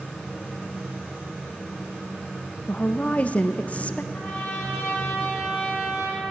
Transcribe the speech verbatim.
The horizon expands.